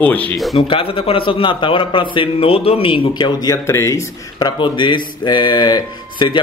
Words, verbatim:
hoje. No caso, a decoração do Natal era para ser no domingo, que é o dia três, para poder é, ser de